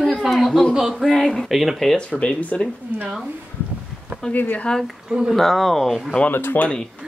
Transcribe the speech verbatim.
From Uncle Greg. Are you gonna pay us for babysitting? No. I'll give you a hug. No, I want a twenty.